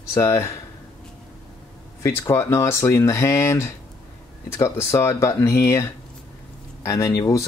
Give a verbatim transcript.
So fits quite nicely in the hand. It's got the side button here, and then you've also